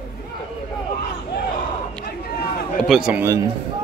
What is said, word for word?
I'll put something